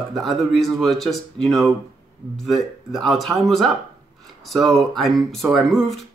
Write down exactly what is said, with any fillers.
The other reasons were just, you know, the, the our time was up. So I'm so I moved